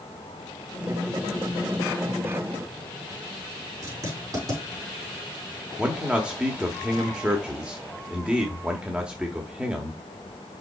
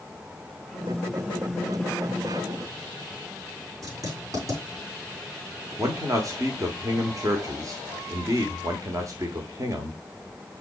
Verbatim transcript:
One cannot speak of Hingham churches, indeed one cannot speak of Hingham,